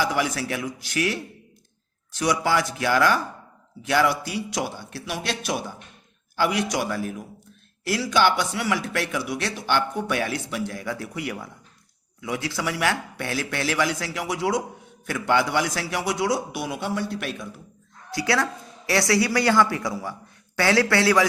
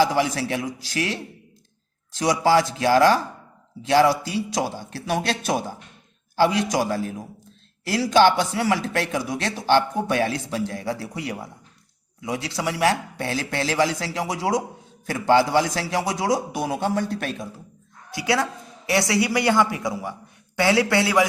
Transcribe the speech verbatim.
सात वाली संख्या लो, छः छः और पाँच ग्यारह, ग्यारह और तीन चौदह, कितना हो गया चौदह। अब ये चौदह ले लो, इनका आपस में मल्टीप्लाई कर दोगे तो आपको बयालीस बन जाएगा। देखो ये वाला लॉजिक समझ में आया, पहले पहले वाली संख्याओं को जोड़ो, फिर बाद वाली संख्याओं को जोड़ो, दोनों का मल्टीप्लाई कर दो, ठीक है ना। ऐसे ही मैं यहाँ पे करूंगा, पहले पहले वाली